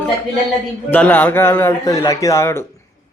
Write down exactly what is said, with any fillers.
దాన్ని అలక అలక కలుగుతుంది లక్కీ తాగడు